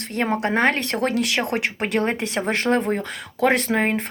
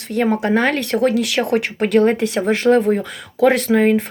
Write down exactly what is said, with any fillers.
своєму каналі. Сьогодні ще хочу поділитися важливою, корисною інформацією.